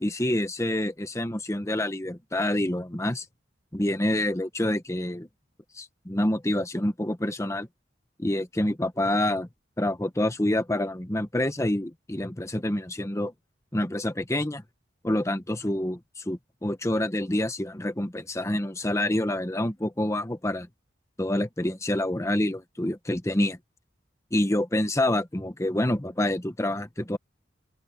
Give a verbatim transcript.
Y sí, ese, esa emoción de la libertad y lo demás viene del hecho de que pues, una motivación un poco personal y es que mi papá trabajó toda su vida para la misma empresa y, y la empresa terminó siendo una empresa pequeña, por lo tanto su- sus ocho horas del día se iban recompensadas en un salario, la verdad, un poco bajo para toda la experiencia laboral y los estudios que él tenía. Y yo pensaba como que, bueno, papá, ya tú trabajaste todo.